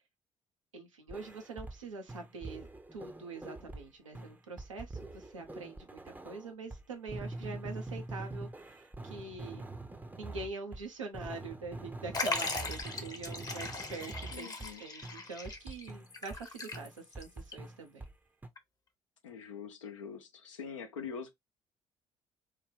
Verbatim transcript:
Enfim, hoje você não precisa saber tudo exatamente, né, tem um processo, você aprende muita coisa, mas também eu acho que já é mais aceitável que ninguém é um dicionário, né, ni daquela área, ninguém é um expert cem por Uhum. cento, então acho que vai facilitar essas transições também. É justo, justo. Sim, é curioso